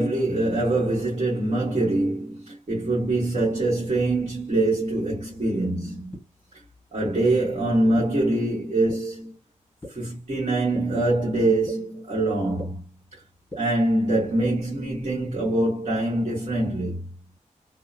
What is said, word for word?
only uh, ever visited Mercury, it would be such a strange place to experience. A day on Mercury is fifty-nine Earth days long, and that makes me think about time differently.